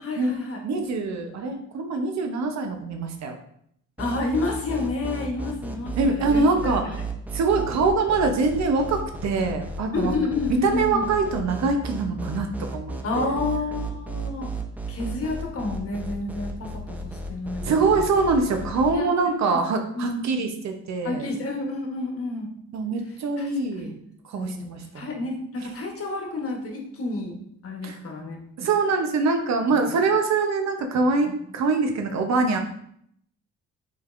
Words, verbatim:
はいはいはい。にじゅう、あれこの前にじゅうななさいの見ましたよ。ああ、いますよね。いますいます。え、あのなんか、すごい顔がまだ全然若くて、あとは見た目若いと長生きなのかなとか思って。ああ、毛艶とかもね、全然パサパサしてない。すごいそうなんですよ。顔もなんかははっきりしてて、はっきりしてる。うんうんうんうん。めっちゃいい顔してました。はいね、なんか体調悪くなると一気にあれですからね。そうなんですよ。なんかまあそれはそれでなんか可愛い可愛いんですけど、なんかおばあにゃん